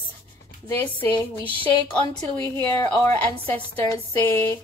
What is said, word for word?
they say we shake until we hear our ancestors say,